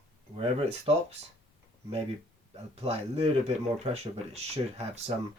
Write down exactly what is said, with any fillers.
wherever it stops, maybe apply a little bit more pressure, but it should have some